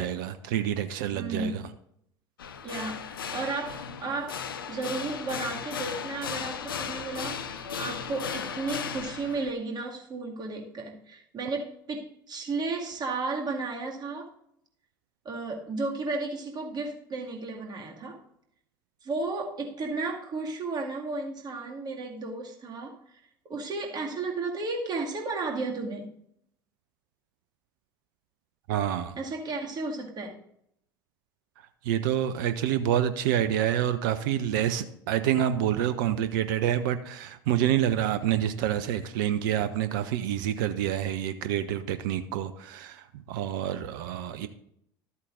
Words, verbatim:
जाएगा, three D texture लग जाएगा। या और आप आप ज़रूर बना के देखना, अगर आपको सही मिला आपको इतनी खुशी मिलेगी ना उस फूल को देखकर। मैंने पिछले साल बनाया था, जो कि मैंने किसी को गिफ्ट देने के लिए बनाया था। वो इतना खुश हुआ ना वो इंसान, मेरा एक दोस्त था, उसे ऐसा लग रहा था ये कैसे बना दिया तूने, हाँ, ऐसा कैसे हो सकता है। ये तो एक्चुअली बहुत अच्छी आइडिया है और काफ़ी लेस, आई थिंक आप बोल रहे हो कॉम्प्लिकेटेड है, बट मुझे नहीं लग रहा, आपने जिस तरह से एक्सप्लेन किया आपने काफ़ी इजी कर दिया है ये क्रिएटिव टेक्निक को। और अ, ये